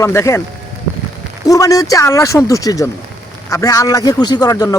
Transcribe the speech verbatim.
দেখেন, কুরবানি হচ্ছে আল্লাহর সন্তুষ্টির জন্য, আপনি আল্লাহকে খুশি করার জন্য